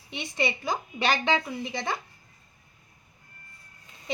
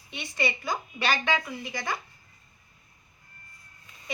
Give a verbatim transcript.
ఈ స్టేట్లో back dot ఉంది కదా,